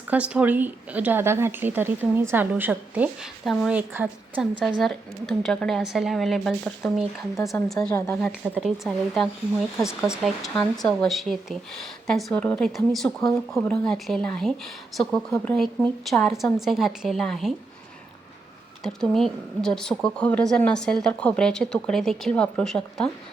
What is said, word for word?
खस थोडी जादा घातली तरी तुम्ही चालू शकते, त्यामुळे एखाद चमचा जर तुमच्याकडे असेल अवेलेबल तर तुम्ही एखादा चमचा जादा घातला तरी चालेल, त्यामुळे खसखसला एक छान चव अशी येते. त्याचबरोबर इथं मी सुकं खोबरं घातलेलं आहे. सुकं खोबरं एक मी चार चमचे घातलेलं आहे. तर तुम्ही जर सुकं खोबरं जर नसेल तर खोबऱ्याचे तुकडे देखील वापरू शकता.